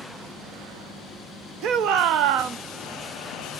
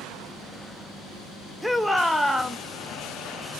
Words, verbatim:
Who um